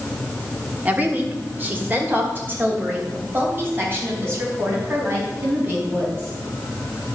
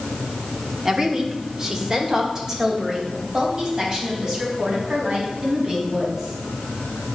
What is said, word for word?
Every week, she sent off to Tilbury a bulky section of this report of her life in the big woods.